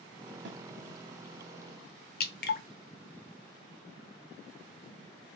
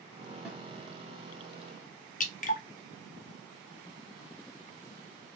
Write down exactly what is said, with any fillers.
(no speech)